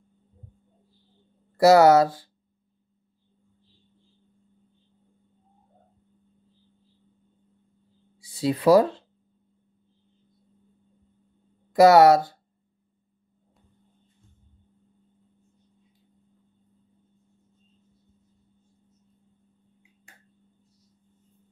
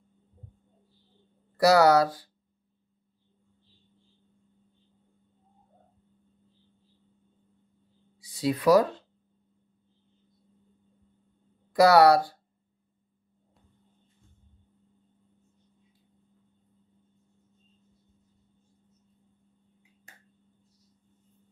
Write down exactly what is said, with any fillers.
car, C for car,